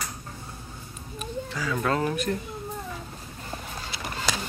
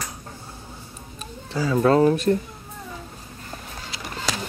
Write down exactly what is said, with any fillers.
Damn, bro, let me see.